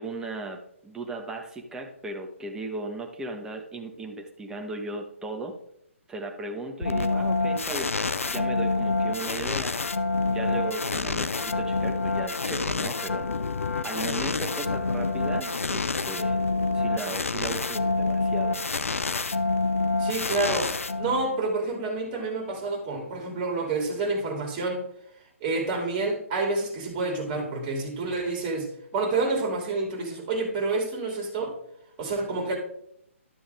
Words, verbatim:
una duda básica, pero que digo, no quiero andar in- investigando yo todo, se la pregunto y digo, ah, ok, está bien, ya me doy como que una idea, ya luego si necesito checar, pues ya checo, ¿no? Pero al momento cosas rápidas, este, sí la, sí la uso demasiado. Sí, claro. No, pero por ejemplo, a mí también me ha pasado con, por ejemplo, lo que dices de la información. Eh, también hay veces que sí puede chocar, porque si tú le dices, bueno, te dan la información y tú le dices, oye, pero esto no es esto, o sea, como que